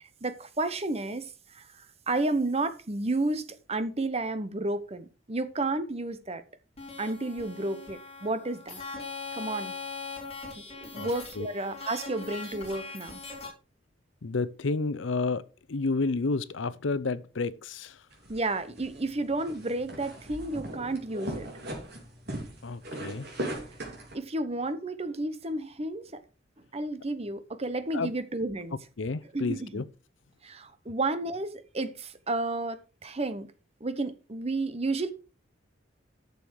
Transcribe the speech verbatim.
The question is, I am not used until I am broken. You can't use that until you broke it. What is that? Come on, work Okay. your uh, ask your brain to work now. The thing uh, you will use after that breaks. Yeah, you, if you don't break that thing, you can't use it. Okay. If you want me to give some hints, I'll give you. Okay, let me Uh, give you two hints. okay. Please give. One is it's a thing we can we usually